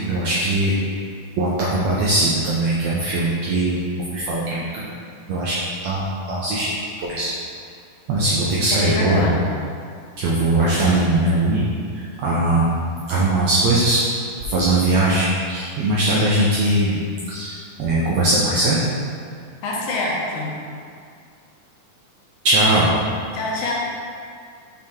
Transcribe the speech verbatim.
Eu acho que o Auto da Compadecida também, que é um filme que eu me falo que é muito bom. Eu acho que tá, tá assistindo depois. Mas assim, vou ter que sair agora, que eu vou achar a arrumar as coisas, fazer uma viagem e mais tarde a gente é, conversa mais, certo? Tá certo. Tchau.